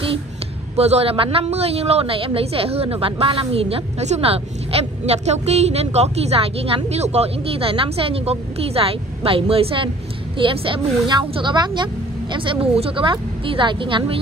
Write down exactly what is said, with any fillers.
Vừa rồi là bán năm mươi nhưng lô này em lấy rẻ hơn là bán ba mươi lăm nghìn nhá. Nói chung là em nhập theo ki nên có ki dài ki ngắn. Ví dụ có những ki dài năm xen nhưng có ki dài bảy mười xen thì em sẽ bù nhau cho các bác nhé. Em sẽ bù cho các bác ki dài ki ngắn với nhau.